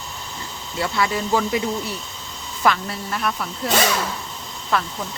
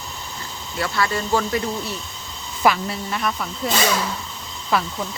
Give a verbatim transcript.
เดี๋ยวพาเดินวนไปดูอีกฝั่งหนึ่งนะคะฝั่งเครื่องยนต์ฝั่งคน